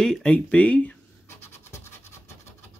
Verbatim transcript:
eight B.